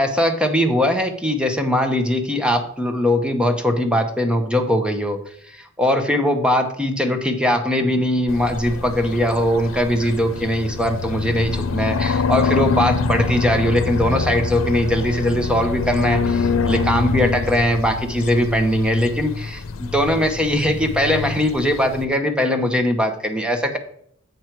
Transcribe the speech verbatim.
ऐसा कभी हुआ है कि जैसे मान लीजिए कि आप लो लोगों की बहुत छोटी बात पे नोक-झोंक हो गई हो और फिर वो बात की चलो ठीक है आपने भी नहीं म ज़िद पकड़ लिया हो, उनका भी ज़िद हो कि नहीं इस बार तो मुझे नहीं झुकना है और फिर वो बात बढ़ती जा रही हो लेकिन दोनों साइड से हो कि नहीं जल्दी से जल्दी सॉल्व भी करना है, ले काम भी अटक रहे हैं, बाकी चीज़ें भी पेंडिंग है। लेकिन दोनों में से ये है कि पहले मैं नहीं मुझे बात नहीं करनी, पहले मुझे नहीं बात करनी। ऐसा क